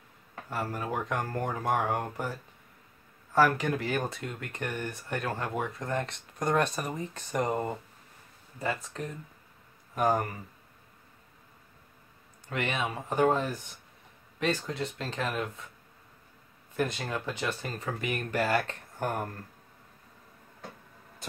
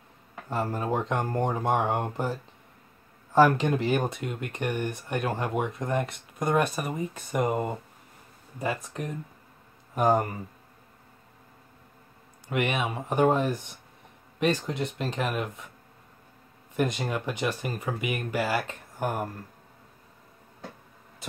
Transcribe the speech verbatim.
I'm going to work on more tomorrow, but I'm going to be able to because I don't have work for the next, for the rest of the week, so that's good. Um, but yeah, otherwise, basically just been kind of finishing up adjusting from being back. Um,